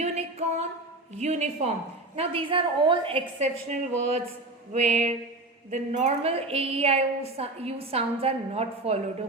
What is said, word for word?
unicorn, uniform. Now these are all exceptional words where the normal A E I O U sounds are not followed.